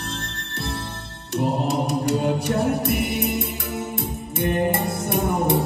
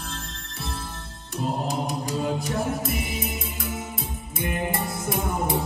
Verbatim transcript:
gõ cửa trái tim nghe sao